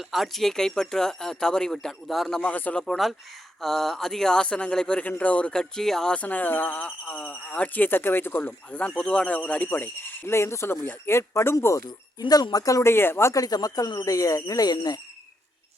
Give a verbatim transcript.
ஆட்சியை கைப்பற்ற தவறிவிட்டால், உதாரணமாக சொல்லப்போனால் அதிக ஆசனங்களை பெறுகின்ற ஒரு கட்சி ஆசன ஆட்சியை தக்க வைத்துக் கொள்ளும், அதுதான் பொதுவான ஒரு அடிப்படை, இல்லை என்று சொல்ல முடியாது. ஏற்படும் போது இந்த மக்களுடைய வாக்களித்த மக்களுடைய நிலை என்ன?